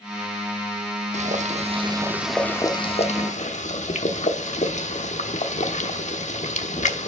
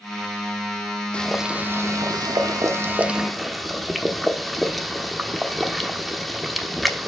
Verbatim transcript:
(no speech)